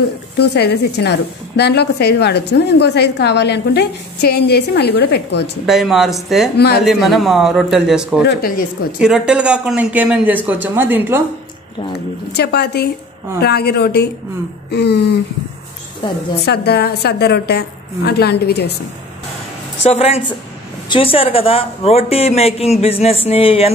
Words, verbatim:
Two sizes ఇచ్చినారు, దాంట్లో ఒక సైజ్ వాడొచ్చు, ఇంకో సైజ్ కావాలి అనుకుంటే చేంజ్ చేసి మళ్ళీ కూడా పెట్టుకోవచ్చు. డై మారిస్తే మళ్ళీ మనం రొట్టెలు చేసుకోవచ్చు. రొట్టెలు చేసుకోవచ్చు. ఈ రొట్టెలు కాకుండా ఇంకేమేమి చేసుకోవచ్చు అమ్మా దీంట్లో? చపాతి, రాగి రోటీ, సద్ద సద్ద రొట్టె అట్లాంటివి చేస్తాం. సో ఫ్రెండ్స్ చూసారు కదా రోటీ మేకింగ్ బిజినెస్ ని